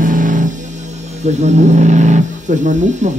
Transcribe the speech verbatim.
Soll ich mal einen Move? Soll ich mal einen Move machen?